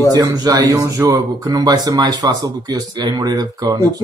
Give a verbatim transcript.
E temos já aí um jogo que não vai ser mais fácil do que este em Moreira de Cónegos.